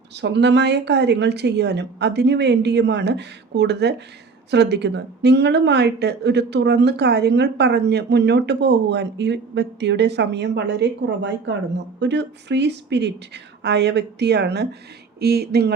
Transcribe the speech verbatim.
സ്വന്തമായ കാര്യങ്ങൾ ചെയ്യാനും അതിനു വേണ്ടിയുമാണ് കൂടുതൽ ശ്രദ്ധിക്കുന്നത്. നിങ്ങളുമായിട്ട് ഒരു തുറന്ന് കാര്യങ്ങൾ പറഞ്ഞ് മുന്നോട്ട് പോകുവാൻ ഈ വ്യക്തിയുടെ സമയം വളരെ കുറവായി കാണുന്നു. ഒരു ഫ്രീ സ്പിരിറ്റ് ആയ വ്യക്തിയാണ് ഈ നിങ്ങൾ